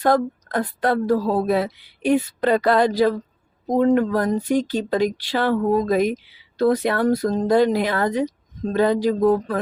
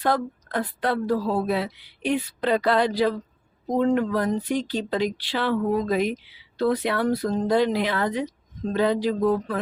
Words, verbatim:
सब स्तब्ध हो गए। इस प्रकार जब पूर्णवंशी की परीक्षा हो गई तो श्याम सुंदर ने आज ब्रज गोप